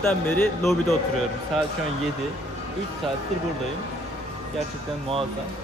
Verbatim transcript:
Ben beri lobide oturuyorum. Saat şu an yedi. üç saattir buradayım. Gerçekten muazzam.